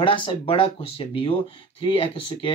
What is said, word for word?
बड़ा से बड़ा क्वेश्चन भी हो थ्री एक्स स्क्वायर